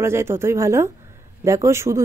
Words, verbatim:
করা যায় ততই ভালো। দেখো শুধু